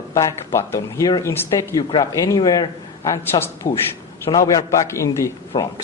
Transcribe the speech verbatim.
back button. Here instead you grab anywhere and just push. So now we are back in the front.